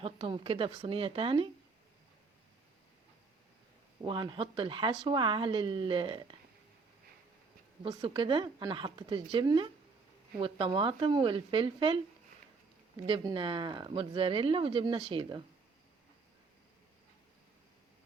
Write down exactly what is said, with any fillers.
نحطهم كده في صينية تاني، وهنحط الحشوة على ال بصوا كده انا حطيت الجبنة والطماطم والفلفل، جبنة موتزاريلا وجبنة شيدر.